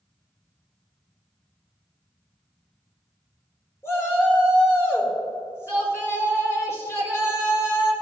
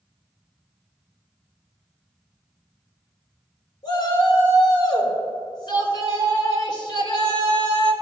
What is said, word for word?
Woo! Selfish sugar!